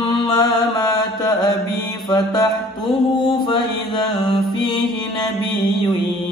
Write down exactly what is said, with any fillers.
فلما مات أبي فتحته فإذا فيه نبي